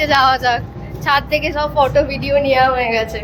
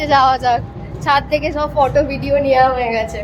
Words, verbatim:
যাওয়া যাক, ছাদ থেকে সব ফটো ভিডিও নেওয়া হয়ে গেছে।